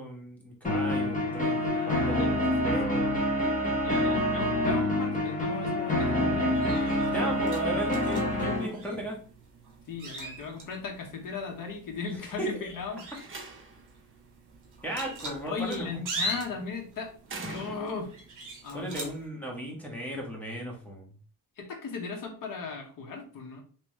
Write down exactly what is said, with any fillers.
Sí, te va a comprar esta casetera de Atari que tiene el cable pelado. ¡Qué asco! Oye, la entrada también está... Oh. Ponele una pincha negra por lo menos. Po. Estas caseteras son para jugar, pues, ¿no?